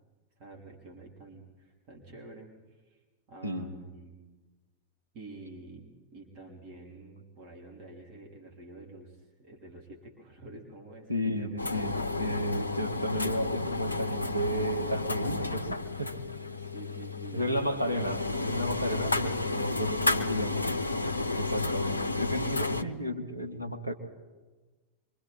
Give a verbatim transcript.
esa relación ahí tan, tan chévere. Sí, Am, y, y también por ahí donde hay ese, el río de los, eh, de los siete colores, ¿cómo es que se sí, llama? sí, sí. Eh, yo también le conocía como el cañón de las Reliquias. Sí, sí, Es en la sí. Macarena, en la Macarena, pero no me acuerdo cómo se llama exactamente. Es en, creo que sí, es en la Macarena.